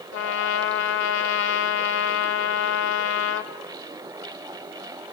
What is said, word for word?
(no speech)